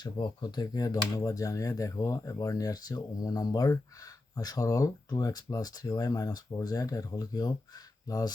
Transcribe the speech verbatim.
পক্ষ থেকে ধন্যবাদ জানিয়ে দেখো এবার নিয়ে আসছে ওমো নাম্বার সরল two x plus three Y minus four Z এর হোল কিউব প্লাস